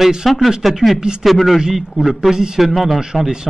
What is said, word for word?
sans que le statut épistémologique ou le positionnement dans le champ des sciences